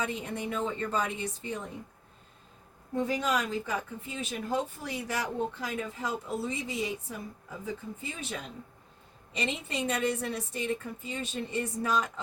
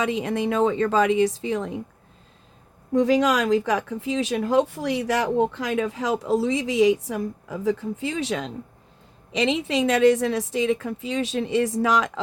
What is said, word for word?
body and they know what your body is feeling. Moving on, we've got confusion. Hopefully that will kind of help alleviate some of the confusion. Anything that is in a state of confusion is not